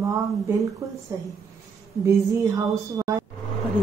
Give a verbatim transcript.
mom बिल्कुल सही, busy housewife